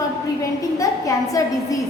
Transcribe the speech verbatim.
for preventing the cancer disease.